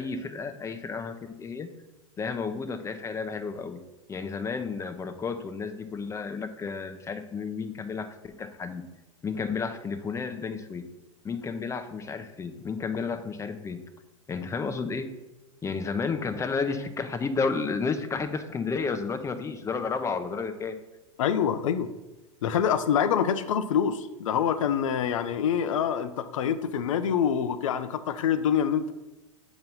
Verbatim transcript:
اي فرقه اي فرقه مهما كانت ايه هي تلاقيها موجوده وتلاقي فيها لعبه حلوه قوي. يعني زمان بركات والناس دي كلها يقول لك آه، مش عارف مين مين كان بيلعب في تركه الحديد، مين كان بيلعب في تليفونات بني سويف، مين كان بيلعب في مش عارف فين، مين كان بيلعب في مش عارف فين. يعني انت فاهم اقصد ايه؟ يعني زمان كان فعلا نادي السكه الحديد ده نادي السكه الحديد ده في اسكندريه، بس دلوقتي ما فيش درجه رابعه ولا درجه كام. ايوه ايوه، ده خلي اصل اللعيبه ما كانتش بتاخد فلوس، ده هو كان آه، يعني ايه اه انت قيدت في النادي ويعني كتر خير الدنيا ان انت